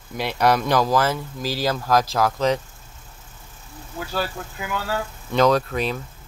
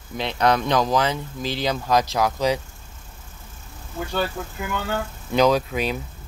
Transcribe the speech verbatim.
um, no, one medium hot chocolate. Would you like whipped cream on that? No whipped cream.